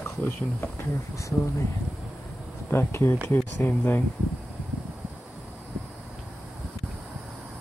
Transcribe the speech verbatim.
Collision repair facility. Back here too, same thing.